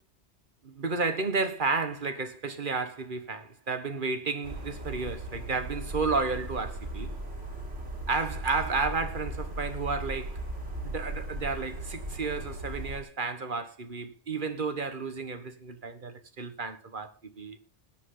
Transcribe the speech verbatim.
Because I think their fans, like especially R C B fans, they have been waiting this for years. Like they have been so loyal to R C B. I've I've I've had friends of mine who are like th- th- they are like six years or seven years fans of R C B. Even though they are losing every single time, they're like still fans of R C B.